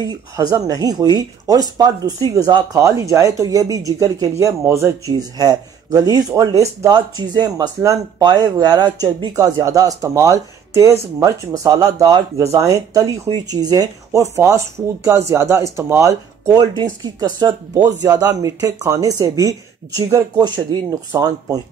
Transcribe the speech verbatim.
हजम नहीं हुई और इस पर दूसरी ग़िज़ा खा ली जाए तो ये भी जिगर के लिए मौज़र चीज़ है। गलीज और लेसदार चीज़ें मसलन पाए वगैरह, चर्बी का ज़्यादा इस्तेमाल, तेज़ मर्च मसालादार ग़िज़ाएँ, तली हुई चीज़ें और फास्ट फूड का ज़्यादा इस्तेमाल, कोल्ड ड्रिंक्स की कसरत, बहुत ज़्यादा मीठे खाने से भी जिगर को शदीद नुकसान पहुँच